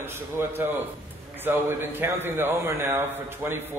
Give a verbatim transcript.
Shavua Tov. So we've been counting the Omer now for twenty-four